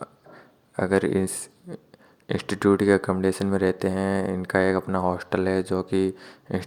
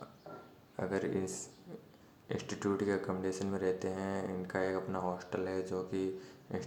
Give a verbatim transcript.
अगर इस इंस्टीट्यूट के अकोमोडेशन में रहते हैं, इनका एक अपना हॉस्टल है जो कि